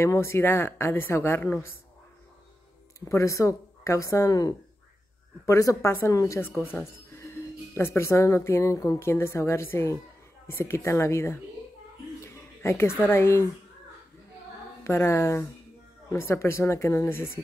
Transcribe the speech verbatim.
Debemos ir a, a desahogarnos. Por eso causan, por eso pasan muchas cosas. Las personas no tienen con quién desahogarse y, y se quitan la vida. Hay que estar ahí para nuestra persona que nos necesita.